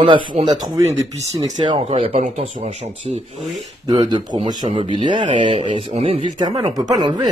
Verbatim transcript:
On a, on a trouvé une des piscines extérieures encore il n'y a pas longtemps sur un chantier oui. de, de promotion immobilière et, et on est une ville thermale, on ne peut pas l'enlever.